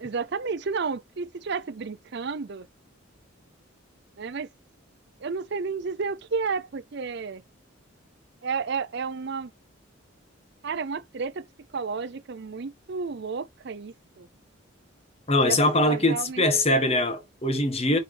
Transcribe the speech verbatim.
Exatamente, não. E se estivesse brincando, né? Mas eu não sei nem dizer o que é, porque é, é, é uma. Cara, é uma treta psicológica muito louca isso. Não, E essa é a uma parada pessoa que se realmente. percebe, né? Hoje em dia,